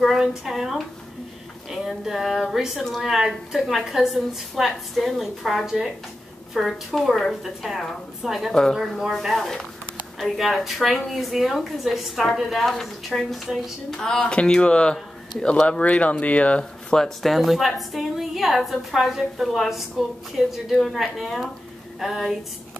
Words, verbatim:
growing town. And uh, recently I took my cousin's Flat Stanley project for a tour of the town, so I got to uh, learn more about it. I got a train museum because they started out as a train station. Uh, Can you uh, elaborate on the uh, Flat Stanley? The Flat Stanley, yeah, it's a project that a lot of school kids are doing right now. Uh, it's